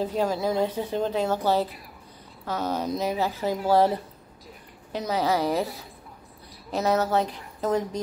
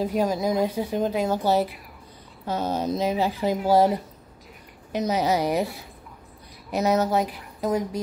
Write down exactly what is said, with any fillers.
If you haven't noticed, this is what they look like. Um, there's actually blood in my eyes. And I look like it was beat